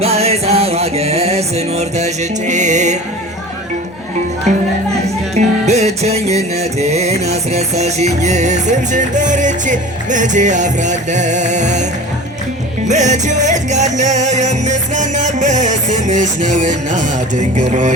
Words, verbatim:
ባይዛው አገር ስኖር ተሽጬ ብቸኝነቴን አስረሳሽኝ ስምሽን ጠርቼ መቼ አፍራለሁ መቼ ወድቃለሁ የምጽናናበት ስምሽ ነውና ድንግል